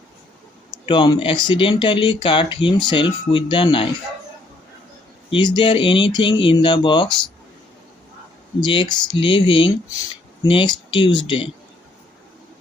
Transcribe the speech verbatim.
Tom accidentally cut himself with the knife. Is there anything in the box? Jake's leaving next Tuesday.